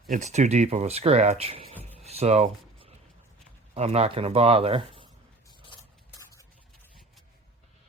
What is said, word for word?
it's too deep of a scratch, so I'm not going to bother.